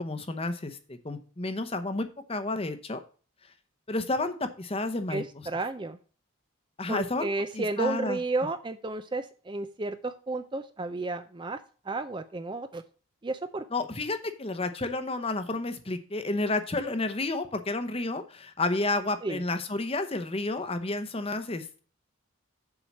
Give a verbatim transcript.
como zonas, este, con menos agua, muy poca agua, de hecho, pero estaban tapizadas de Qué mariposas. extraño, Ajá, estaban porque siendo un tapizadas. río, entonces, en ciertos puntos había más agua que en otros, ¿y eso por No, qué? fíjate que el riachuelo no no, a lo mejor no me expliqué. En el riachuelo en el río, porque era un río, había agua en Sí. las orillas del río, habían zonas, es